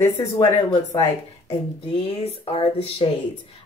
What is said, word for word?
This is what it looks like, and these are the shades.